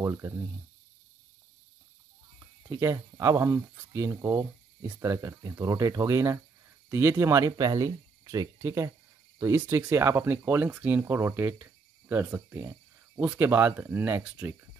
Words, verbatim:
Whole करनी है। ठीक है, अब हम स्क्रीन को इस तरह करते हैं तो रोटेट हो गई ना। तो ये थी हमारी पहली ट्रिक। ठीक है, तो इस ट्रिक से आप अपनी कॉलिंग स्क्रीन को रोटेट कर सकते हैं। उसके बाद नेक्स्ट ट्रिक,